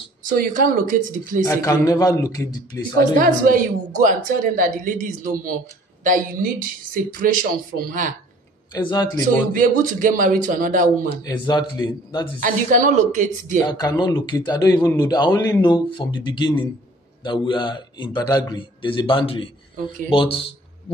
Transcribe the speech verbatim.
So you can't locate the place I again? can never locate the place. Because that's where you will go and tell them that the lady is no more, that you need separation from her. Exactly. So you'll be able to get married to another woman. Exactly. That is. And you cannot locate there. I cannot locate. I don't even know. I only know from the beginning that we are in Badagry. There's a boundary. Okay. But